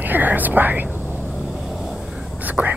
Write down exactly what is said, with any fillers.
Here's my scream